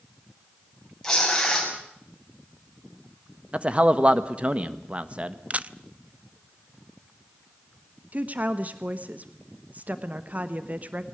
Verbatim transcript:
That's a hell of a lot of plutonium, Blount said. Two childish voices, Stepan Arkadyevitch recognized